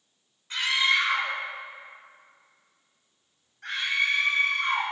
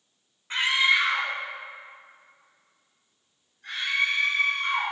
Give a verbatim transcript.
(no speech)